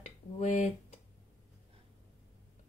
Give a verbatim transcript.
with